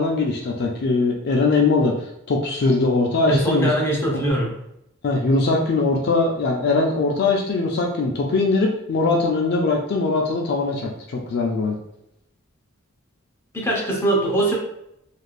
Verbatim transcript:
Gelişti atak. Eren Elmalı top sürdü, orta açtı. Son bir ara geçti, hatırlıyorum. Ha, Yunus Akgün orta, yani Eren orta açtı, Yunus Akgün topu indirip Morata'nın önüne bıraktı. Morata da tavana çaktı. Çok güzel bir gol. Birkaç kısmında Osip